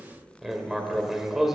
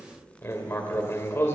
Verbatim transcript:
marker opening and closing.